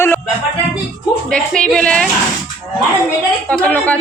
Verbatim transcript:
দেখতেই পেলে কত লোক